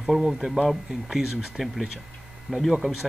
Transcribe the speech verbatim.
volume of the bulb increase with temperature. Unajua kabisa